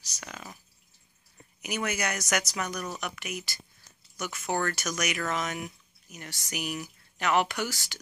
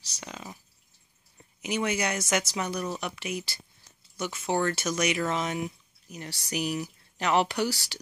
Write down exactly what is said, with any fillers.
So, anyway guys, that's my little update. Look forward to later on, you know, seeing. Now I'll post